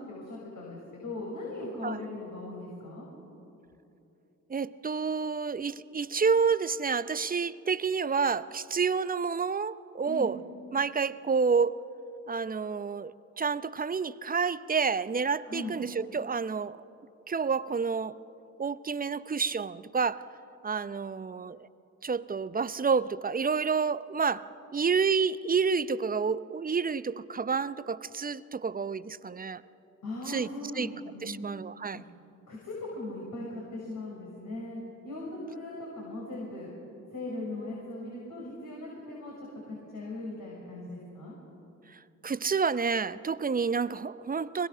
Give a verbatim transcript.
っておっしゃってたんですけど、何を買はい。われるのが多いですか？えっと、い一応ですね、私的には必要なものうん。を毎回こう、あの、ちゃんと紙に書いて狙っていくんですよ。はい。きょあの、今日はこの大きめのクッションとか、あの、ちょっとバスローブとかいろいろ、まあ、衣類衣類とかがお衣類とかカバンとか靴とかが多いですかね。つああ、いつい買ってしまうのは、はい。靴とかもいっぱい買ってしまうんですね。洋服とかも全部セールのやつを見ると、必要なくてもちょっと買っちゃうみたいな感じですか？靴はね、特になんかほほんと